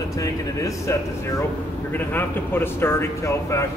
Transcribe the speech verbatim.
the tank and it is set to zero, you're going to have to put a starting cal factor